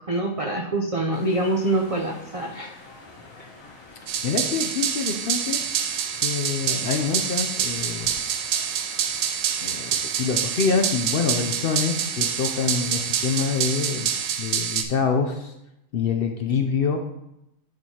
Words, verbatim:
¿no? Para justo, ¿no? Digamos, no colapsar. Mira que es interesante, eh, hay muchas eh, eh, filosofías y, bueno, religiones que tocan este tema de, de, de caos y el equilibrio